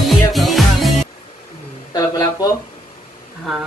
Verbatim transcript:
Kalau pelapo, हाँ